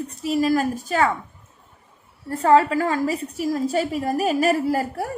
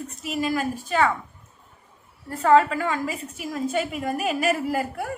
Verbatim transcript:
சிக்ஸ்டீன்னு வந்துருச்சா. இது சால்வ் பண்ண ஒன் பை சிக்ஸ்டீன் வந்துச்சா. இப்போ இது வந்து என்ன இதில் இருக்குது,